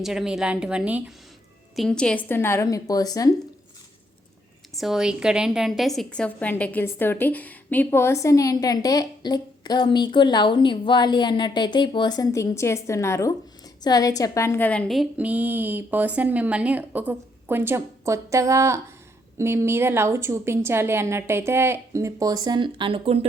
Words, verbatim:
చేయించడం ఇలాంటివన్నీ థింక్ చేస్తున్నారు మీ పర్సన్. సో ఇక్కడ ఏంటంటే సిక్స్ ఆఫ్ పెంటకిల్స్ తోటి మీ పర్సన్ ఏంటంటే లైక్ మీకు లవ్ని ఇవ్వాలి అన్నట్టయితే ఈ పర్సన్ థింక్ చేస్తున్నారు. సో అదే చెప్పాను కదండి, మీ పర్సన్ మిమ్మల్ని ఒక కొంచెం కొత్తగా మీ మీద లవ్ చూపించాలి అన్నట్టయితే మీ పర్సన్ అనుకుంటున్నారు.